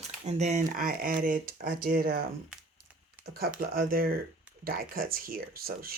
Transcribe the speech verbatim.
And then I added, I did um, a couple of other die cuts here. So she